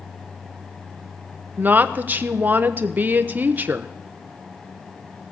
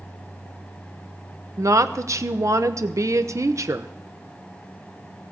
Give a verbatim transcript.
Not that she wanted to be a teacher.